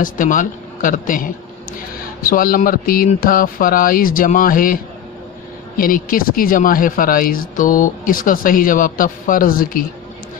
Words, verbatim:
इस्तेमाल करते हैं। सवाल नंबर तीन था फ़राइज़ जमा है, यानी किसकी जमा है फ़राइज़, तो इसका सही जवाब था फ़र्ज़ की।